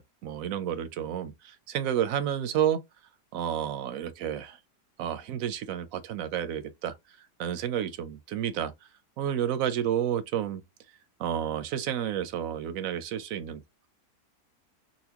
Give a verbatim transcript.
뭐 이런 거를 좀 생각을 하면서 어 이렇게 아 '힘든 시간을 버텨나가야 되겠다.'라는 생각이 좀 듭니다. 오늘 여러 가지로 좀 어 실생활에서 요긴하게 쓸 수 있는